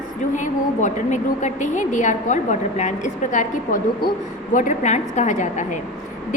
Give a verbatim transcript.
जो हैं वो वाटर में ग्रो करते हैं, they are called water plants. इस प्रकार के पौधों को वाटर प्लांट्स कहा जाता है।